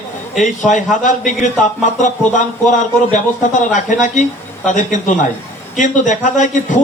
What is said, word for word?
এই ছয় হাজার ডিগ্রি তাপমাত্রা প্রদান করার কোনো ব্যবস্থা তারা রাখে নাকি? তাদের কিন্তু নাই। কিন্তু দেখা যায় কি